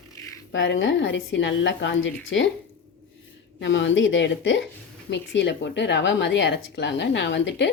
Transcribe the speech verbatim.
பாருங்கள், அரிசி நல்லா காஞ்சிடுச்சு. நம்ம வந்து இதை எடுத்து மிக்சியில் போட்டு ரவை மாதிரி அரைச்சிக்கலாங்க. நான் வந்துட்டு